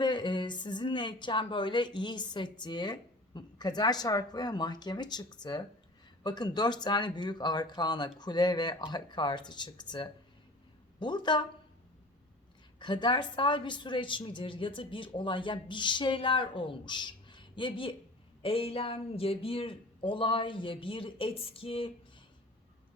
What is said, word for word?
Ve sizinleyken böyle iyi hissettiği kader çarkı ve mahkeme çıktı. Bakın dört tane büyük arkana, kule ve ay kartı çıktı. Burada kadersel bir süreç midir ya da bir olay, yani bir şeyler olmuş. Ya bir eylem, ya bir olay, ya bir etki.